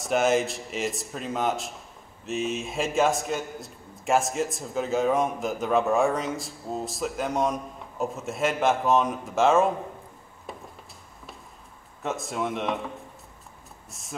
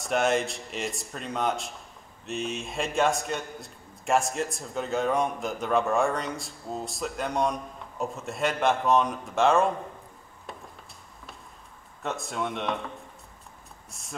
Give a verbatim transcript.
stage, it's pretty much the head gasket, gaskets have got to go on, the, the rubber O-rings, we'll slip them on, I'll put the head back on the barrel, got cylinder, cylinder